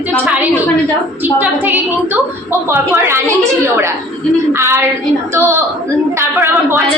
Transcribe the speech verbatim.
ছাড়েনি, টিকটক থেকে কিন্তু ও পরপর রানিং ছিল ওরা। আর তো তারপর আবার বয়স